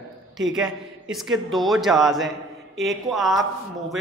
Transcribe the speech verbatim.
ठीक है। इसके दो जहाज़ हैं, एक को आप मूवेबल